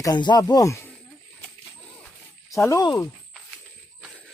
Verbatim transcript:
Ikan sabong. Salud.